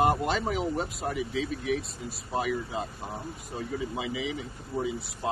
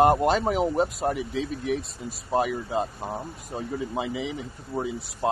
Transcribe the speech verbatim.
Uh, well, I have my own website at david yates inspire dot com. So you go to my name and put the word inspire.